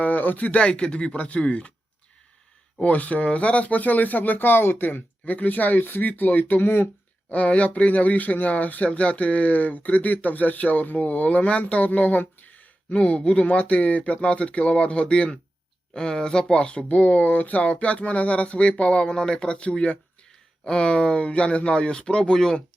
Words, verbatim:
оці дейки дві працюють. Ось, зараз почалися блекаути, виключають світло, і тому е, я прийняв рішення ще взяти в кредит та взяти ще одну елемента одного. Ну, буду мати п'ятнадцять кіловат годин е, запасу, бо ця опять в мене зараз випала, вона не працює. Е, я не знаю, спробую